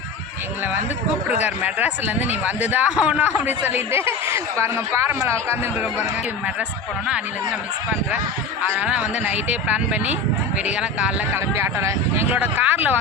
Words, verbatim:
எங்களை வந்து கூப்பிட்ருக்காரு மெட்ராஸ்லேருந்து, நீ வந்து தான் ஆகணும் அப்படின்னு சொல்லிட்டு பாருங்கள் பாரம்பரியம் உட்காந்துட்டு பாருங்கள். மெட்ராஸுக்கு போனோன்னா அன்னிலேருந்து நான் மிஸ் பண்ணுறேன். அதனால் நான் வந்து நைட்டே பிளான் பண்ணி வெடிகாலம் காலைல கிளம்பி ஆட்டோவில் எங்களோட காரில்